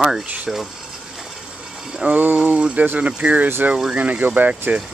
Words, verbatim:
March. So, oh, doesn't appear as though we're going to go back to